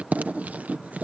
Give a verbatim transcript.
(no speech)